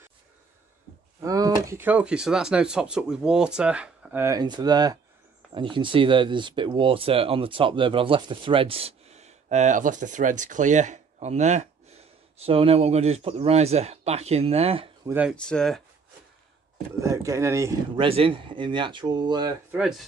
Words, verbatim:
Okie dokie, so that's now topped up with water uh, into there, and you can see there there's a bit of water on the top there, but I've left the threads uh, I've left the threads clear on there. So now what I'm going to do is put the riser back in there without uh, without getting any resin in the actual uh, threads.